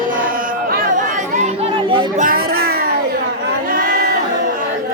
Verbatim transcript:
Ibarat